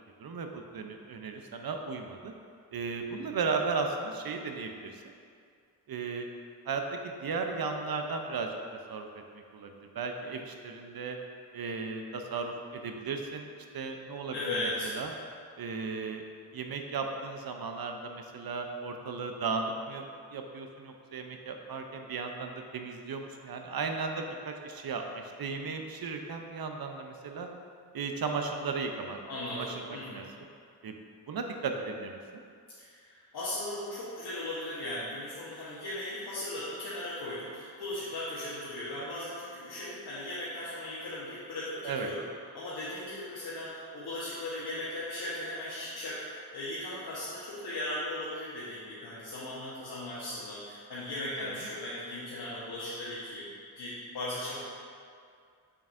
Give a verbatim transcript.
bir durum ve bu öneri öneri sana uymadı. Eee, bununla beraber aslında şeyi deneyebilirsin. Eee, hayattaki diğer yanlardan birazcık tasarruf etmek olabilir. Belki ev işlerinde, eee, tasarruf edebilirsin. İşte, ne olabilir mesela? Eee, yemek yaptığın zamanlarda mesela ortalığı dağınık mı yap yapıyorsun yoksa yemek yaparken bir yandan da temizliyor musun? Yani aynı anda birkaç işi yapma. İşte, yemeği pişirirken bir yandan da mesela, eee, çamaşırları yıkamak, Anladım. çamaşır Hı hı. makinesi. Eee, buna dikkat edebilir misin? Aslında bu çok güzel olabilir yani. Günün sonunda, hani, yemeği hazırladım, kenara koydum. Bulaşıklar köşede duruyor. Ben bazen çünkü üşenip, hani, yemekten sonra yıkarım deyip bırakıp Evet. gidiyorum. Ama dediğin gibi mesela o bulaşıkları yemekler pişerken hemen şık şak, eee, yıkamak aslında çok da yararlı olabilir dediğin gibi. Hani, zamanını kazanma açısından. Hani, Hı yemekler hı. pişiyor, ben gideyim kenarda bulaşıkları yıkayayım ki varsa çabuk